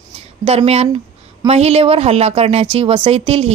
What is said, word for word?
दरम्यान महिलेवर हल्ला करण्याची वसईतील ही